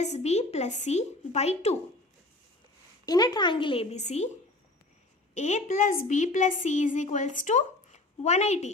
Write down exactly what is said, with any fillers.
plus B plus C by two. In a triangle A B C, A plus B plus C is equals to one hundred eighty.